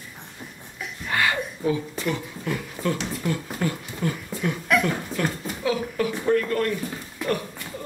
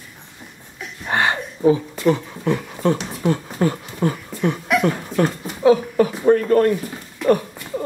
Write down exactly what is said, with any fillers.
Oh, oh, oh, oh, oh, oh, oh, oh, oh, where are you going? Oh.